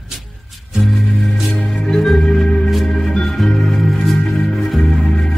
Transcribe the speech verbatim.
(no speech)